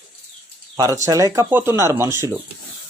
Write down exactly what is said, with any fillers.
పరచలేకపోతున్నారు మనుషులు.